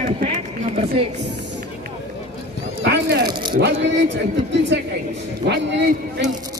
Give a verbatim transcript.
Pack number six. Time left, one minute and fifteen seconds. One minute and